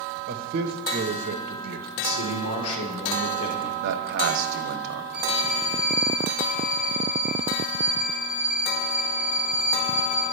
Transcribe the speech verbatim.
A fifth will effect appear. The city marshal warned the deputy. That passed, he went on.